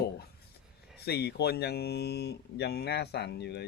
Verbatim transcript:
สี่คนยังยังหน้าสั่นอยู่เลย